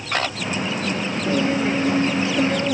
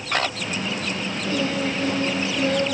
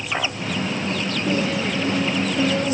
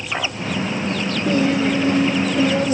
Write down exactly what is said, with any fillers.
(no speech)